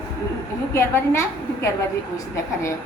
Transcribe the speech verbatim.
একটু কেয়ার বাড়ি না একটু কেয়ার বাড়ি বসে দেখা রে